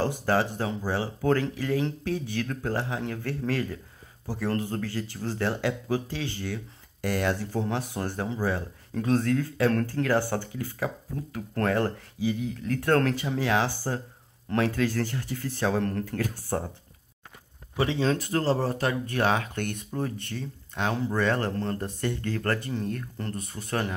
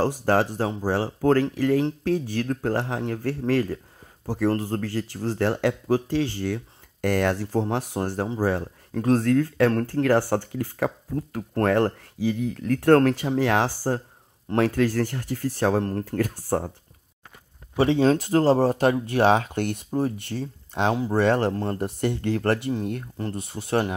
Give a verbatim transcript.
os dados da Umbrella, porém ele é impedido pela Rainha Vermelha, porque um dos objetivos dela é proteger é, as informações da Umbrella. Inclusive é muito engraçado que ele fica puto com ela e ele literalmente ameaça uma inteligência artificial, é muito engraçado. Porém, antes do laboratório de Arklay explodir, a Umbrella manda Sergei Vladimir, um dos funcionários,